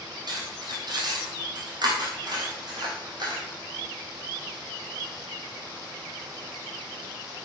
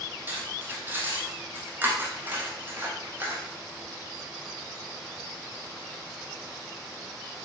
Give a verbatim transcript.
(no speech)